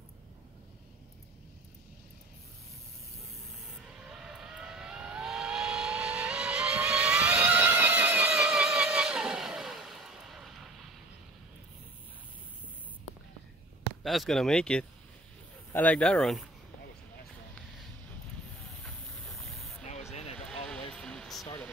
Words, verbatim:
That's gonna make it. I like that run. That was a nice run. That was in it all the way from the start of the